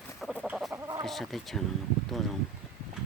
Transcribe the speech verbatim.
त्यासाठी छान तो जाऊन